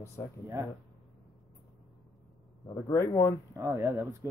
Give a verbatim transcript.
A second. Yeah. Another great one. Oh, yeah, that was good.